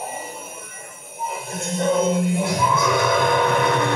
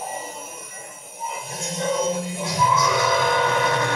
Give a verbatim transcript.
(no speech)